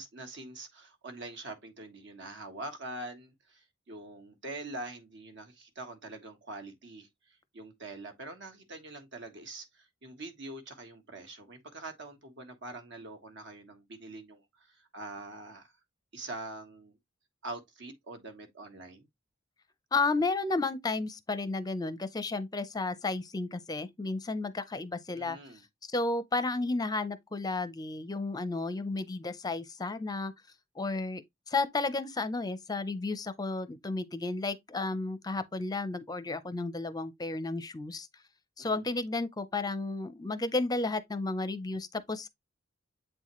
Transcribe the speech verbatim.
na since online shopping 'to hindi niyo nahahawakan, yung tela hindi niyo nakikita kung talagang quality yung tela, pero ang nakikita niyo lang talaga is yung video tsaka yung presyo. May pagkakataon po ba na parang naloko na kayo ng binili niyong, ah, isang outfit o damit online? Ah, meron namang times pa rin na gano'n kasi siyempre sa sizing kasi minsan magkakaiba sila. Hmm, So, parang ang hinahanap ko lagi yung ano, yung medida size sana or sa talagang sa ano, eh, sa reviews ako tumitingin. Like, um, kahapon lang nag-order ako ng dalawang pair ng shoes. So, ang mhm. tinignan ko parang magaganda lahat ng mga reviews tapos